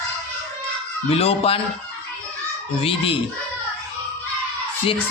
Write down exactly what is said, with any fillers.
विलोपन विधि। सिक्स